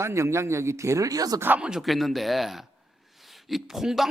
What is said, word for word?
영향력이 대를 이어서 가면 좋겠는데 이 퐁당